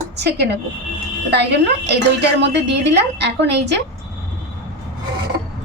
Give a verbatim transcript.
ছেঁকে নেব। তো তাই জন্য এই দইটার মধ্যে দিয়ে দিলাম। এখন এই যে